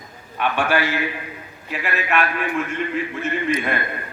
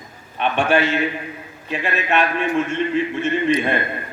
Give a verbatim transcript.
आप बताइए कि अगर एक आदमी मुजरिम भी मुजरिम भी है